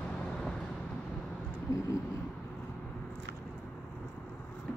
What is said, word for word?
(no speech)